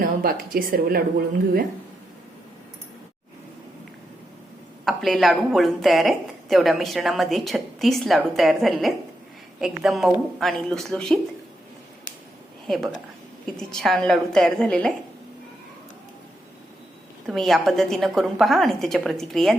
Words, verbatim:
बाकीचे सर्व लाडू वळून घेऊया. आपले लाडू वळून तयार आहेत. तेवढ्या मिश्रणामध्ये छत्तीस लाडू तयार झालेले आहेत. एकदम मऊ आणि लुसलुशीत. हे बघा किती छान लाडू तयार झालेले आहे. तुम्ही या पद्धतीने करून पहा आणि त्याच्या प्रतिक्रिया